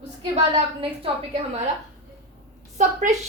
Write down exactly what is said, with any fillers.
उसके बाद आप नेक्स्ट टॉपिक है हमारा सप्रेशन